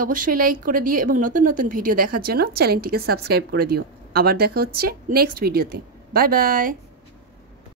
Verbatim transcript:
অবশ্যই লাইক করে দিও এবং নতুন নতুন ভিডিও দেখার জন্য চ্যানেলটিকে সাবস্ক্রাইব করে দিও। আবার দেখা হচ্ছে নেক্সট ভিডিওতে। Bye bye.